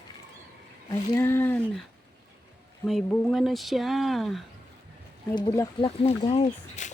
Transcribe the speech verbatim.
Ayan. May bunga na siya. May bulaklak na guys.